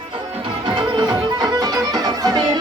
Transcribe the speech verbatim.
(no speech)